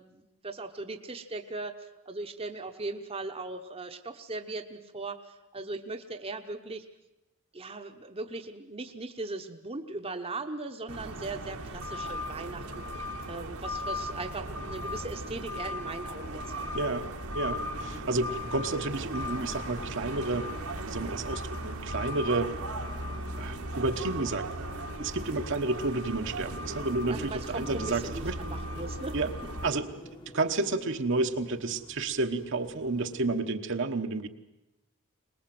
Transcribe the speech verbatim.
was auch so die Tischdecke, also ich stelle mir auf jeden Fall auch äh, Stoffservietten vor. Also ich möchte eher wirklich, ja, wirklich nicht, nicht dieses bunt überladene, sondern sehr, sehr klassische Weihnachten, ähm, was, was einfach eine gewisse Ästhetik eher in meinen Augen jetzt hat. Ja, ja. Also du kommst natürlich um, um, ich sag mal, kleinere, wie soll man das ausdrücken, kleinere, übertrieben gesagt, es gibt immer kleinere Tode, die man sterben muss. Ne? Wenn du natürlich auf der einen Seite sagst, ich möchte, ja, also du kannst jetzt natürlich ein neues komplettes Tischservie kaufen, um das Thema mit den Tellern und mit dem